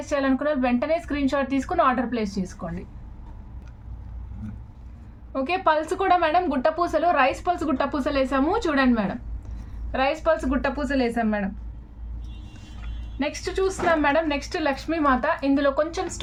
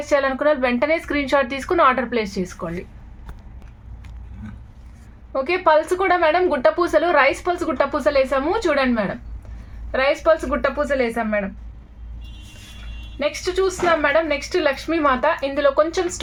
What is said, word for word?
చేయాలనుకున్న వెంటనే screen shot తీసుకుని ఆర్డర్ ప్లేస్ చేసుకోండి. ఓకే, పల్స్ కూడా మేడం గుట్టపూసలు, రైస్ పల్స్ గుట్టపూసలు వేసాము చూడండి మేడం, రైస్ పల్స్ గుట్టపూసలు వేసాం మేడం. నెక్స్ట్ చూస్తున్నాం మేడం, నెక్స్ట్ లక్ష్మీమాత. ఇందులో కొంచెం